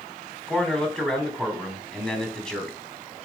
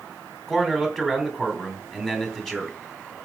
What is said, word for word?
The coroner looked around the courtroom and then at the jury.